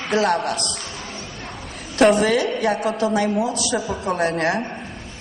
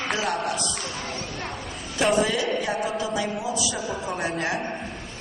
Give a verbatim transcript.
dla was. To wy, jako to najmłodsze pokolenie,